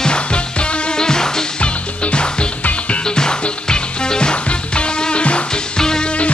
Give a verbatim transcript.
(no speech)